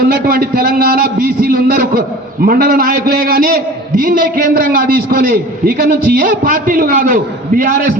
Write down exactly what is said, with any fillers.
ఉన్నటువంటి తెలంగాణ బీసీలు అందరూ మండల నాయకులే కానీ దీన్నే కేంద్రంగా తీసుకొని ఇక నుంచి ఏ పార్టీలు కాదు బీఆర్ఎస్